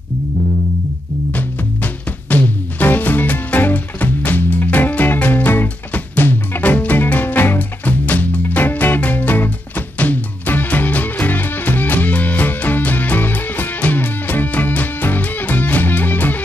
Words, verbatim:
(no speech)